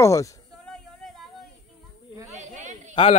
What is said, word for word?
Ojos. Solo yo le he dado y...